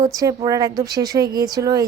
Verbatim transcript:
হচ্ছে পোড়ার একদম শেষ হয়ে গিয়েছিল।